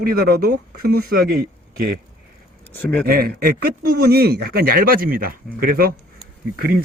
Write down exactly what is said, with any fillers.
뿌리더라도 스무스하게 이렇게 스며드네요. 예, 예, 끝 부분이 약간 얇아집니다. 음. 그래서 그림